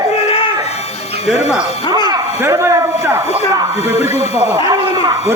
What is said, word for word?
பெருமா பெருமா கூப்பிட்டா இப்ப எப்படி கூப்பிட்டு பாப்பா